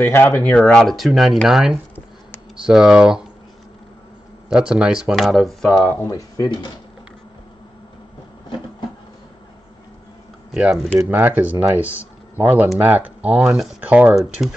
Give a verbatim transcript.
they have in here are out of two ninety-nine, so that's a nice one out of uh, only fifty. Yeah, dude, Mack is nice. Marlon Mack on card, two